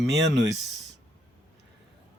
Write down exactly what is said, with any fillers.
menos